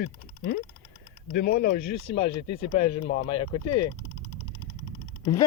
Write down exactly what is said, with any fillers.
Hmm? Demande juste imaginer, c'est pas un jeu de Mohamed à côté.